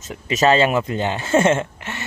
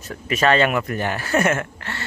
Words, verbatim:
disayang mobilnya.